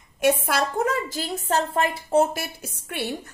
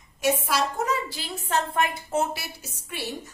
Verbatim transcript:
A circular zinc sulfide coated screen